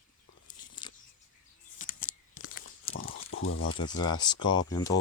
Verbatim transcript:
Wow, kurwa, der, der Skorpion